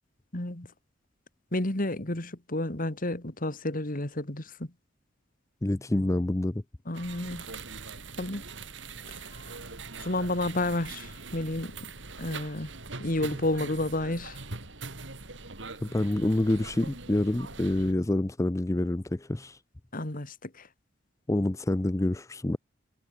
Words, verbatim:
Evet. Melih'le görüşüp bu, bence bu tavsiyeleri iletebilirsin. İleteyim ben bunları. Aynen öyle. Tamam. O zaman bana haber ver. Melih'in eee, iyi olup olmadığına dair. Ben onunla görüşeyim. Yarın e, yazarım sana bilgi veririm tekrar. Anlaştık. Olmadı sen de görüşürsün.